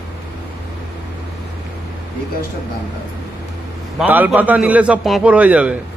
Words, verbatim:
এই গাছটার দামটা তাল পাতা নিলে সব পাঁপড় হয়ে যাবে।